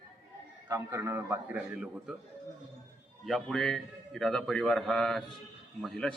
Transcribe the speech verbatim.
काम करणं बाकी राहिलेलं होतं. यापुढे इरादा परिवार हा महिला